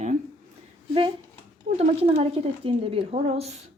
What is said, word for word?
Ve burada makine hareket ettiğinde bir horoz